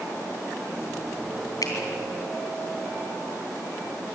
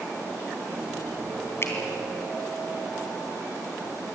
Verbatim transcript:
(no speech)